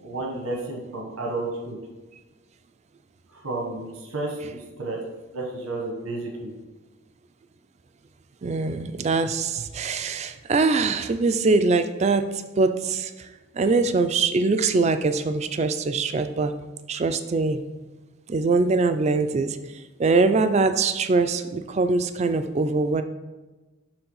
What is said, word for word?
one lesson from adulthood, from stress to stress. That is just basically. That's ah, people say it like that, but I know it's from. It looks like it's from stress to stress, but trust me, there's one thing I've learned is whenever that stress becomes kind of overwhelming.